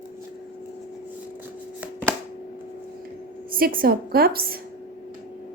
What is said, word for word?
Six of Cups,